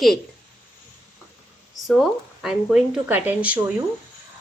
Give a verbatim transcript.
cake. So I am going to cut and show you